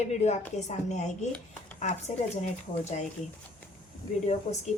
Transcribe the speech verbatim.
Video आपके सामने आएगी, आपसे रेजोनेट हो जाएगी। वीडियो को स्किप